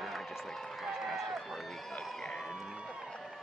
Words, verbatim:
And then I just like crossed past it early again.